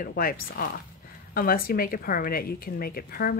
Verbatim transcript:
it wipes off. Unless you make it permanent, you can make it permanent.